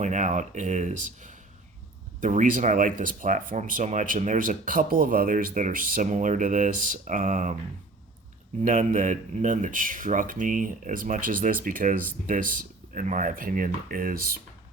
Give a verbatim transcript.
point out is the reason I like this platform so much, and there's a couple of others that are similar to this, um, none that none that struck me as much as this, because this, in my opinion, is